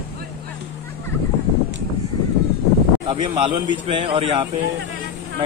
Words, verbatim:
अभी हम मालवन बीच पे हैं और यहाँ पे